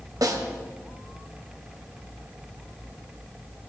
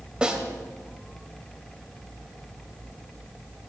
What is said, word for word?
(no speech)